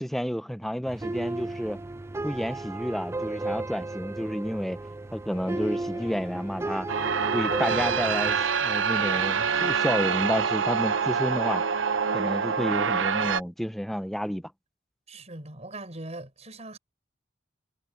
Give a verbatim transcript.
之前有很长一段时间就是不演喜剧了，就是想要转型，就是因为他可能就是喜剧演员嘛，他为大家带来呃那种笑容，但是他们自身的话，可能就会有很多那种精神上的压力吧。是的，我感觉就像